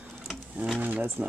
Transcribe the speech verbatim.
Uh, that's not